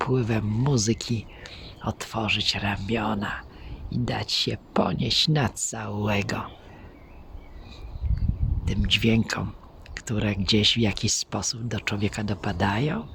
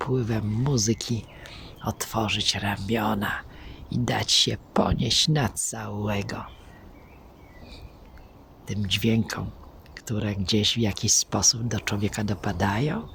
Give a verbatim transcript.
wpływem muzyki otworzyć ramiona i dać się ponieść na całego tym dźwiękom, które gdzieś w jakiś sposób do człowieka dopadają